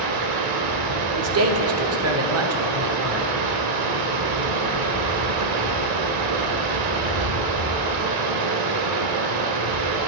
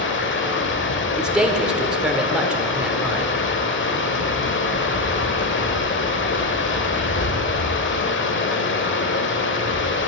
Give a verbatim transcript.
It's dangerous to experiment much with heat pipe.